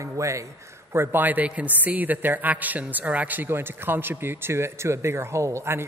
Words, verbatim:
way, whereby they can see that their actions are actually going to contribute to a, to a bigger whole. And